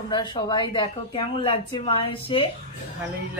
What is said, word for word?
তোমরা সবাই দেখো কেমন লাগছে মা এসে। ভালোই